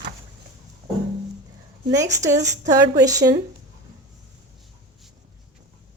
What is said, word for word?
Next is third question.